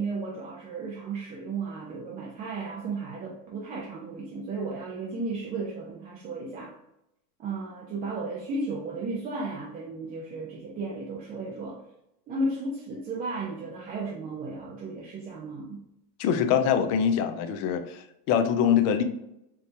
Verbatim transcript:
因为我主要是日常使用啊，比如说买菜呀、送孩子，不太长途旅行，所以我要一个经济实惠的车跟他说一下。呃，就把我的需求、我的预算呀，跟就是这些店里都说一说。那么除此之外，你觉得还有什么我要注意的事项吗？就是刚才我跟你讲的，就是要注重这个利。